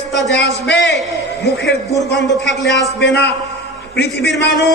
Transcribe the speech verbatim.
যে আসবে মুখের দুর্গন্ধ থাকলে আসবে না। পৃথিবীর মানুষ